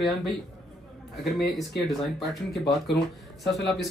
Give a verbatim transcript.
यान भाई अगर मैं इसके डिज़ाइन पैटर्न की बात करूं, सबसे पहले आप